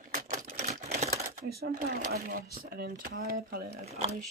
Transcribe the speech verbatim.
So somehow I've lost an entire palette of eyeshadow.